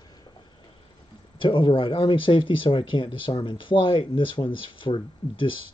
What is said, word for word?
to override arming safety, so I can't disarm in flight, and this one's for dis